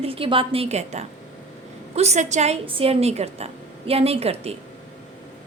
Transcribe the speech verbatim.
दिल की बात नहीं कहता, कुछ सच्चाई शेयर नहीं करता या नहीं करती।